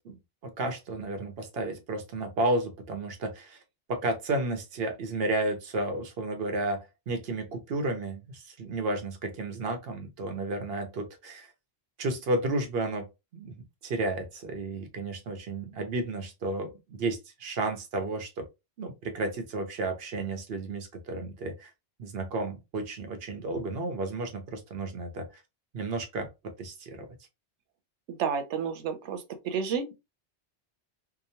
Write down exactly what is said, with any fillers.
Пока что, наверно, поставить просто на паузу, потому что пока ценности измеряются, условно говоря, некими купюрами, с неважно с каким знаком, то, наверное, тут чувство дружбы, оно, м, теряется. И, конечно, очень обидно, что есть шанс того, что, ну, прекратится вообще общение с людьми, с которыми ты знаком очень-очень долго. Но, возможно, просто нужно это немножко потестировать. Да, это нужно просто пережить.